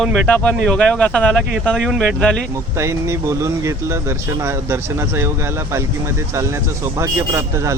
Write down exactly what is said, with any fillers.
भेटा पण योगायोग असा झाला की इथं येऊन भेट झाली. मुक्ताईंनी बोलून घेतलं, दर्शन दर्शनाचा योग आला, पालखीमध्ये चालण्याचं सौभाग्य प्राप्त झालं.